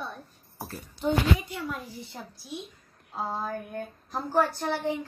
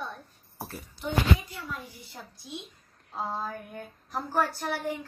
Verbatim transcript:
Okay okay. तो ये थे हमारी ये सब्जी और हमको अच्छा लगा इनका